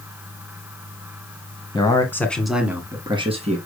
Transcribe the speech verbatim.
There are exceptions, I know, but precious few.